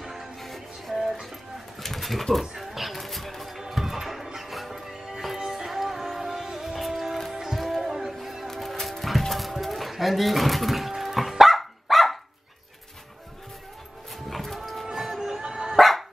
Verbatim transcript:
Andy.